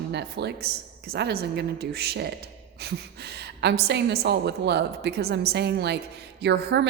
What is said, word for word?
Netflix, because that isn't gonna do shit. I'm saying this all with love, because I'm saying like your hermit